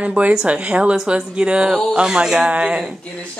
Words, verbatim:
Boy, it took hella for us to get up. Oh, oh my god. Get it, get it